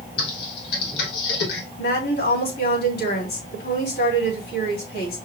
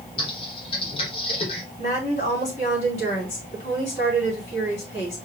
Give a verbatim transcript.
Maddened almost beyond endurance, the pony started at a furious pace.